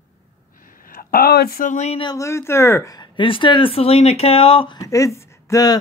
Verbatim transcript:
Oh, it's Selena Luther. Instead of Selena Cal, it's the